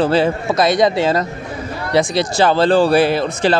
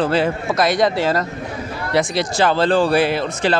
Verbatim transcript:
में पकाए जाते हैं ना, जैसे कि चावल हो गए और उसके अलावा